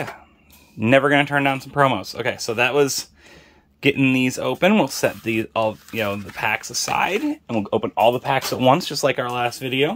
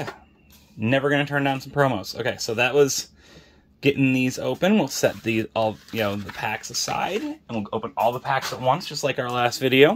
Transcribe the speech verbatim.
never going to turn down some promos. Okay, so that was getting these open. We'll set the all you know the packs aside, and we'll open all the packs at once, just like our last video.